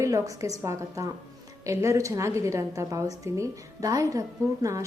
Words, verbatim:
ಲಾಕ್ಸ್ಗೆ ಸ್ವಾಗತ. ಎಲ್ಲರೂ ಚೆನ್ನಾಗಿದ್ದೀರಾ ಅಂತ ಭಾವಿಸ್ತೀನಿ. ದಾಯಿರ ಪೂರ್ಣ